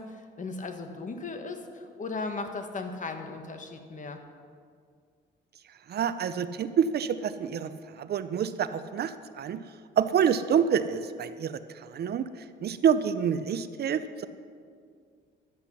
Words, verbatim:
wenn es also dunkel ist, oder macht das dann keinen Unterschied mehr? Ja, also Tintenfische passen ihre Farbe und Muster auch nachts an, obwohl es dunkel ist, weil ihre Tarnung nicht nur gegen Licht hilft,